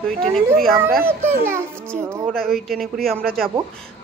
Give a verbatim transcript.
তো ওই ট্রেনে করে আমরা ওরা ওই ট্রেনে করে আমরা যাব